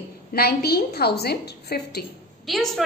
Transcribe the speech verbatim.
nineteen thousand fifty. Dear students,